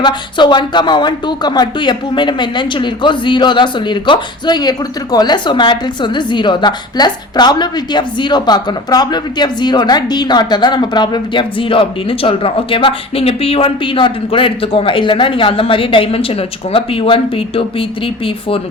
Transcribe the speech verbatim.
So one comma one two comma two எப்பவுமே நம்ம என்னன்னு சொல்லியிருக்கோம், ஜீரோ தான் சொல்லியிருக்கோம். ஸோ இங்கே கொடுத்துருக்கோம்ல, ஸோ மேட்ரிக்ஸ் வந்து ஜீரோ தான். ப்ளஸ் ப்ராபபிலிட்டி ஆஃப் ஜீரோ பார்க்கணும். ப்ராபபிலிட்டி ஆஃப் ஜீரோனா டி நாட்டை தான் நம்ம ப்ராபபிலிட்டி ஆஃப் ஜீரோ அப்படின்னு சொல்கிறோம். ஓகேவா, நீங்கள் பி ஒன் பி நாட்னு கூட எடுத்துக்கோங்க, இல்லைனா நீங்கள் அந்த மாதிரியே டைமென்ஷன் வச்சுக்கோங்க, B one B two B three B four